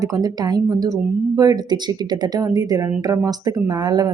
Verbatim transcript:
இதுக்கு வந்து டைம் வந்து ரொம்ப எடுத்துச்சு. கிட்டத்தட்ட வந்து இது ரெண்டரை மாசத்துக்கு மேல